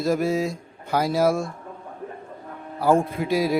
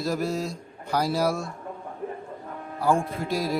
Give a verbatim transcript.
যাবে ফাইনাল আউটফিটে